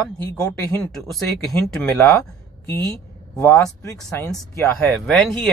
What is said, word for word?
He got a hint, उसे एक hint मिला कि वास्तविक साइंस क्या है। When he